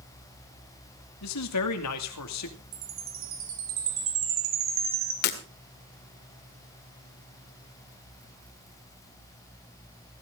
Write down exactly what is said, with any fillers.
This is very nice for six.